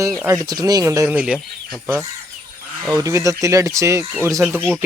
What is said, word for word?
അടിച്ചിട്ട് നീങ്ങണ്ടായിരുന്നില്ല. അപ്പോൾ ഒരു വിധത്തിൽ അടിച്ച് ഒരു സ്ഥലത്ത് കൂട്ടി